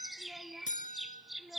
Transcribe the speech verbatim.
(no speech)